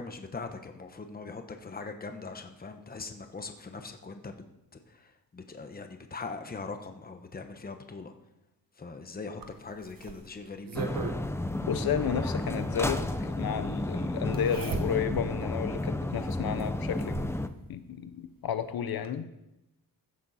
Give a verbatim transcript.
مش بتاعتك، المفروض ان هو بيحطك في الحاجه الجامده عشان فاهم تحس انك واثق في نفسك وانت بت, بت يعني بتحقق فيها رقم او بتعمل فيها بطوله. فازاي يحطك في حاجه زي كده؟ ده شيء غريب. بص زي ما نفسك كانت زادت مع الانديه القريبه مننا واللي كانت بتنافس معنا بشكل على طول يعني،